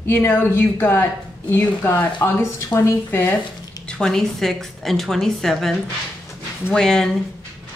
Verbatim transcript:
You know, you've got you've got August twenty-fifth, twenty-sixth, and twenty-seventh when